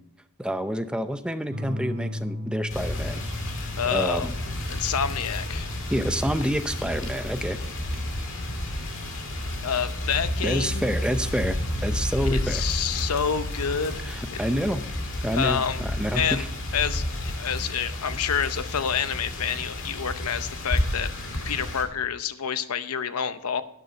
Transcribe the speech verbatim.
Uh, what's it called? What's the name of the company who makes them? Their Spider-Man. Um, um, Insomniac. Yeah, Insomniac Spider-Man. Okay. Uh, that game. That's fair. That's fair. That's totally fair. So good. I know. I know. Um, I know. And as as I'm sure as a fellow anime fan, you you recognize the fact that Peter Parker is voiced by Yuri Lowenthal.